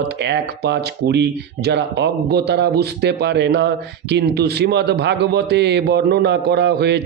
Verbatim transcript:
এক পাঁচ কুড়ি। যারা অজ্ঞ তারা বুঝতে পারে না, কিন্তু শ্রীমদ্ ভাগবতে বর্ণনা করা হয়েছে